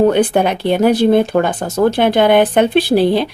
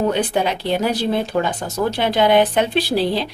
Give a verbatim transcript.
वो इस तरह की एनर्जी में थोड़ा सा सोचा जा रहा है, सेल्फिश नहीं है,